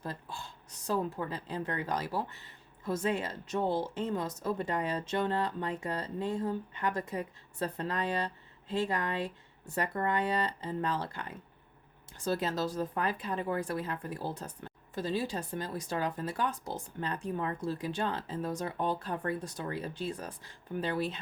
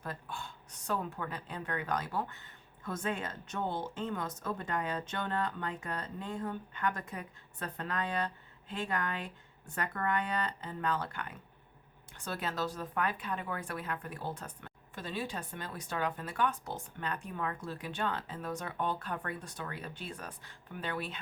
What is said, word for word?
but oh, so important and very valuable. Hosea, Joel, Amos, Obadiah, Jonah, Micah, Nahum, Habakkuk, Zephaniah, Haggai, Zechariah, and Malachi. So again, those are the five categories that we have for the Old Testament. For the New Testament, we start off in the Gospels, Matthew, Mark, Luke, and John, and those are all covering the story of Jesus. From there we have